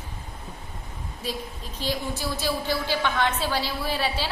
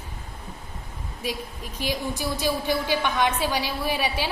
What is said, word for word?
देखिए ऊंचे ऊंचे उठे उठे पहाड़ से बने हुए रहते हैं ना,